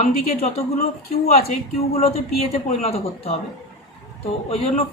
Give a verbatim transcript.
বাম দিকে যতগুলো কিউ আছে কিউগুলোতে পিএতে পরিণত করতে হবে। তো ওই জন্য